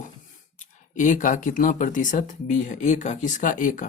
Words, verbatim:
ए का कितना प्रतिशत बी है, ए का, किसका, ए का,